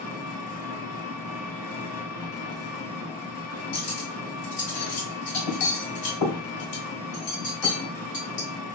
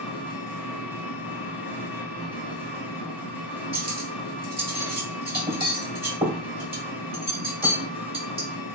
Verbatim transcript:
(no speech)